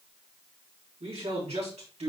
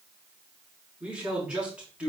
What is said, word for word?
We shall just do